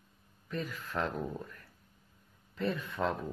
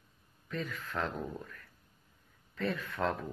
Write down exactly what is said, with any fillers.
Per favore, per favore.